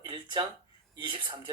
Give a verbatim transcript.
일 장 이십삼 절